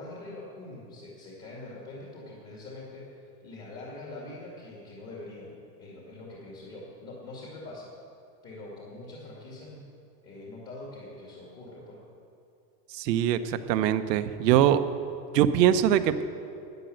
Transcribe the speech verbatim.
arriba, pum, se, se caen de repente porque precisamente le alargan la vida que, que no debería, es lo, es lo que pienso yo. No, no siempre pasa, pero con muchas franquicias eh, he notado que, que eso ocurre, pues. Sí, exactamente. Yo, yo pienso de que